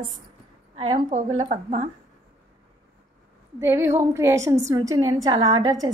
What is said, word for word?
I am Pogula Padma. Devi Home Creations నుంచి నేను చాలా ఆర్డర్